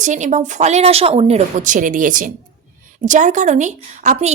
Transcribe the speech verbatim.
এবং ফলের আশা অন্যের ওপর ছেড়ে দিয়েছেন, যার কারণে আপনি